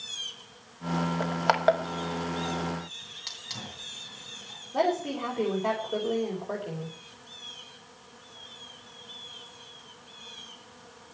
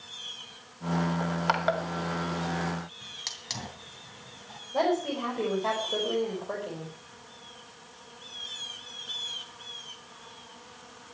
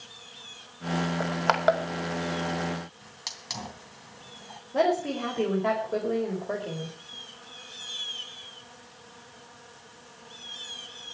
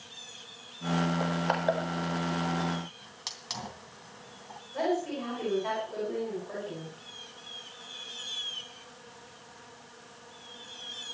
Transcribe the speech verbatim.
Let us be happy without quibbling and quirking.